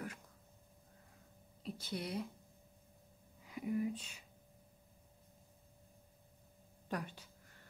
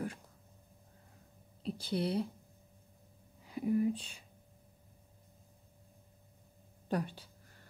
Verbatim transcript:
iki, üç, dört.